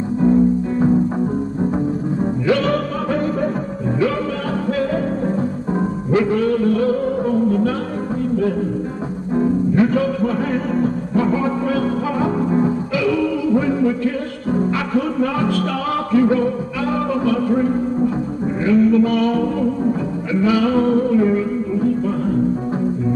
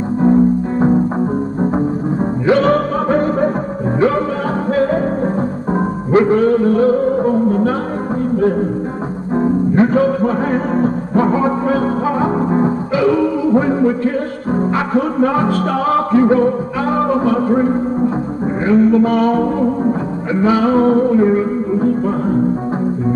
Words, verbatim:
You're my baby, you're my head. We're burning love on the night we met. You touched my hand, my heart went pop. Oh, when we kissed, I could not stop. You walked out of my dreams in the morning, and now you're in the spine.